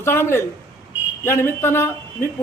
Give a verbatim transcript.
स्थळ मिळेल. या निमित्तानं मी